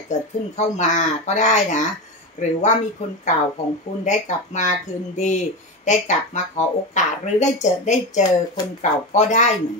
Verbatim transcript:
เกิดขึ้นเข้ามาก็ได้นะหรือว่ามีคนเก่าของคุณได้กลับมาคืนดีได้กลับมาขอโอกาสหรือได้เจอได้เจอคนเก่าก็ได้เหมือน